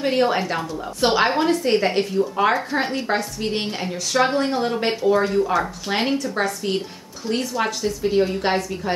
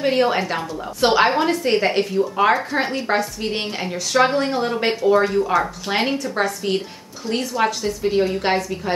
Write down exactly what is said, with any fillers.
video and down below. So I want to say that if you are currently breastfeeding and you're struggling a little bit, or you are planning to breastfeed, please watch this video, you guys, because